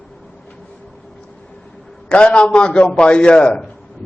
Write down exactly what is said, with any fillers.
ਕਹਿਣਾ ਮਾਂ ਕਿਉਂ ਪਾਈ ਐ,